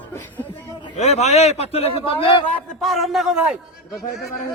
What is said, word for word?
এ ভাই এই পাঁচ চলে এসে পারলে পার হন না গো ভাই।